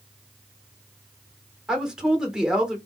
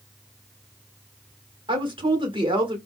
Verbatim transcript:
I was told that the elder